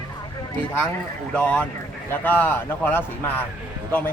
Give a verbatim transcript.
มีทั้งอุดรแล้วก็นครราชสีมาถูกต้องไหม